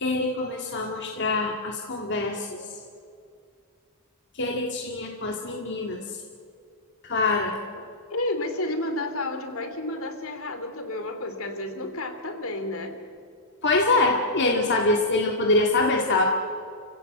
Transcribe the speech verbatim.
ele começou a mostrar as conversas que ele tinha com as meninas. Claro. Ei, mas se ele mandava áudio, vai que mandasse errado também uma coisa, que às vezes não capta bem, né? Pois é, e ele não sabia, ele não poderia saber se ela